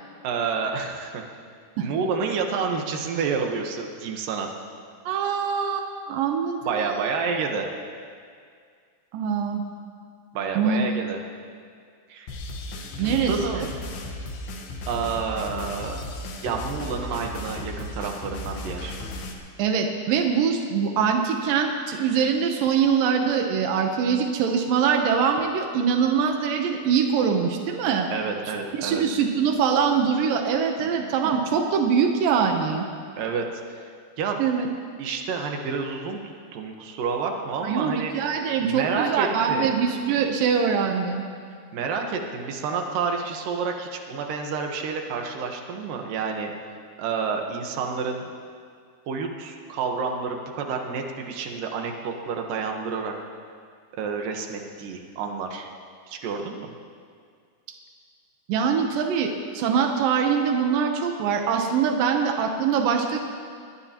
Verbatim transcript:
Eee, Muğla'nın Yatağan ilçesinde yer alıyor s diyeyim sana. A! Bayağı Anladım. bayağı Ege'de. A! Bayağı bayağı Muğla. Ege'de. Burada da, Neresi? aaa, ya, Muğla'nın Aydın'a yakın taraflarından bir yer. Evet ve bu s bu antik kent üzerinde son yıllarda, eee, arkeolojik çalışmalar devam ediyor. İnanılmaz derecede iyi korunmuş, değil mi? Evet, Ç evet, bir sürü evet. sütunu falan duruyor. Evet, evet, tamam. Çok da büyük yani. Evet. Ya, Evet. işte, hani, biraz uzun tuttum, kusura bakma Ay, ama, yo, hani, rica ederim. Çok merak güzel. Ben de ettim. bir sürü şey öğrendim. Merak ettim. Bir sanat tarihçisi olarak hiç buna benzer bir şeyle karşılaştın mı? Yani, eee, insanların boyut kavramları bu kadar net bir biçimde anekdotlara dayandırarak, eee, resmettiği anlar. Hiç gördün mü? Yani, tabii, sanat tarihinde bunlar çok var. Aslında ben de aklımda başka